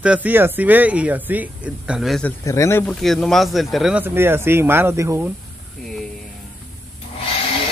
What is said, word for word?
así, así ve, y así, tal vez el terreno, porque nomás el terreno se mide así, manos, dijo uno. Eh...